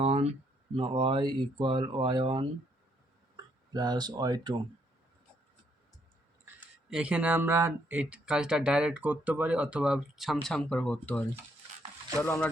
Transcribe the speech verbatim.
on y equal y one plus y two। এখানে আমরা এই কাজটা ডাইরেক্ট করতে পারি অথবা ছামছাম করে করতে পারি। চলো আমরা